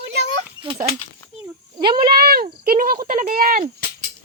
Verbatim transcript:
Nasaan? Diyan mo lang! Kinuha ko talaga yan!